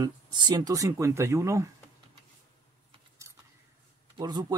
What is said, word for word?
ciento cincuenta y uno, por supuesto.